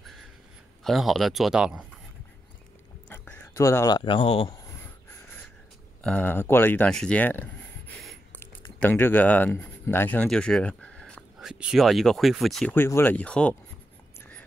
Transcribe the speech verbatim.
很好的做到了，做到了。然后，呃，过了一段时间，等这个男生就是需要一个恢复期，恢复了以后，